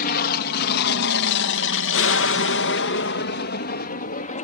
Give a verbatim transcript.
(no speech)